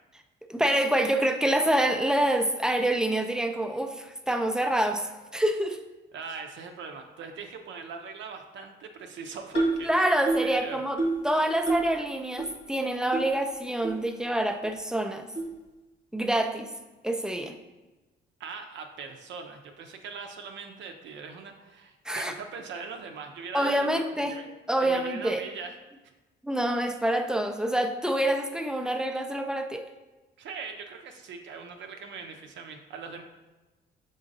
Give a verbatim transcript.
Pero igual yo creo que las, a- las aerolíneas dirían como, uff, estamos cerrados. Ah, ese es el problema. Entonces tienes que poner la regla bastante precisa porque... Claro, sería eh, como todas las aerolíneas tienen la obligación de llevar a personas gratis ese día. A a personas. Yo pensé que hablaba solamente de ti. Eres una... Te gusta pensar en los demás. Yo hubiera dicho Obviamente, que, que me miren a mí obviamente, ya. no es para todos. O sea, ¿tú hubieras escogido una regla solo para ti? Sí, yo creo que sí, que hay una regla que me beneficia a mí. A los demás.